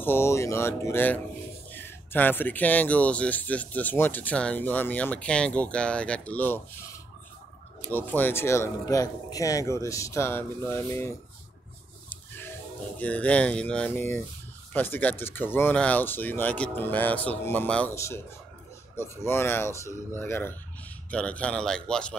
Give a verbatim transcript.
cold, you know, I do that. Time for the Kangos. It's just this winter time, you know what I mean? I'm a Kango guy. I got the little little ponytail in the back of the Kango this time, you know what I mean? And get it in, you know what I mean? Plus they got this Corona out, so you know I get the mask over my mouth and shit. But Corona out, so you know I gotta gotta kinda like watch my